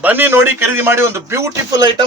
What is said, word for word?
ಬನ್ನಿ ನೋಡಿ, ಖರೀದಿ ಮಾಡಿ ಒಂದು ಬ್ಯೂಟಿಫುಲ್ ಐಟಮ್.